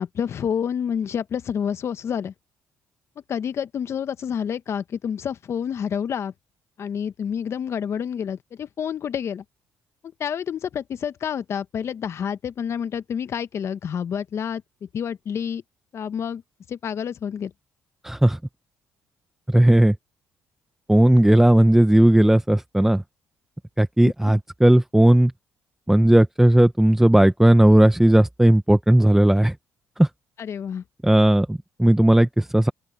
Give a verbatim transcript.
आपला फोन म्हणजे आपलं सर्वस्व असं झालंय. मग कधी-कधी तुमच्यासोबत असं झालंय का, की तुमचा फोन हरवला आणि तुम्ही एकदम गडबडून गेलात, की "अरे फोन कुठे गेला?" मग त्यावेळी तुमचा प्रतिसाद काय होता? पहिले दहा ते पंधरा मिनिटात तुम्ही काय केलं? घाबरलात, भीती वाटली का मग असे पागलच होऊन गेले? अरे! फोन गेला म्हणजे जीव गेला असं असतं ना. का की आजकाल फोन म्हणजे अक्षरशः तुमचं बायको या नवऱ्याशी जास्त इम्पोर्टंट झालेला आहे. अरे वाह! अ, मी तुम्हाला एक किस्सा सांग